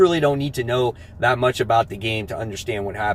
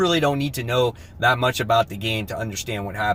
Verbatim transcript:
really don't need to know that much about the game to understand what happened.